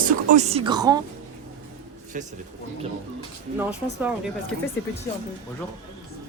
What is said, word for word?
Souk aussi grand. Fès, elle est trop grande. Non, je pense pas en vrai, parce que Fès, c'est petit un peu. Bonjour.